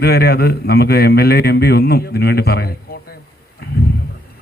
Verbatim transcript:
ഇതുവരെ അത് നമുക്ക് M L A M P ഒന്നും ഇതിനുവേണ്ടി പറയാൻ